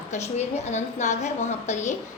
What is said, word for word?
कश्मीर में अनंतनाग है, वहाँ पर ये